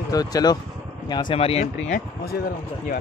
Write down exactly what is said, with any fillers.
तो चलो यहाँ से हमारी एंट्री है।